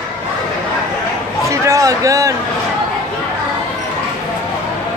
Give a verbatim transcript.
She draw again.